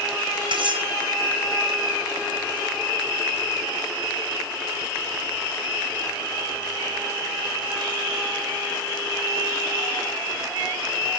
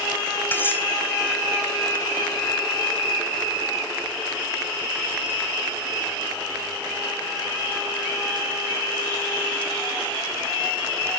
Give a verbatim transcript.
(no speech)